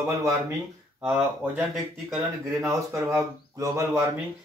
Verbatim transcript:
global warming, ozone रिक्तीकरण, green house प्रभाव, global warming